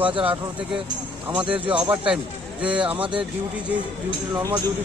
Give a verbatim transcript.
দু হাজার আঠারো থেকে আমাদের যে ওভার টাইম যে আমাদের ডিউটি যে ডিউটি নর্মাল ডিউটি